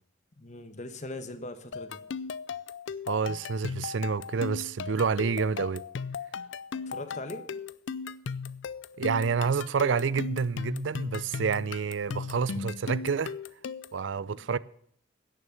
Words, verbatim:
مم، ده لسه نازل بقى الفترة دي. اه لسه نازل في السينما وكده، بس بيقولوا عليه جامد قوي. اتفرجت عليه؟ يعني انا عايز اتفرج عليه جدا جدا، بس يعني بخلص مسلسلات كده وبتفرج